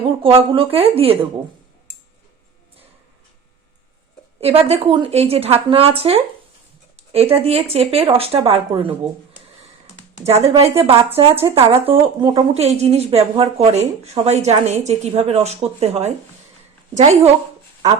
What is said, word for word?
লেবুর কোয়াগুলোকে দিয়ে দেব। এবার দেখুন এই যে ঢাকনা আছে, এটা দিয়ে চেপে রসটা বার করে নেব। যাদের বাড়িতে বাচ্চা আছে তারা তো মোটামুটি এই জিনিস ব্যবহার করে, সবাই জানে যে কিভাবে রস করতে হয়। যাই হোক,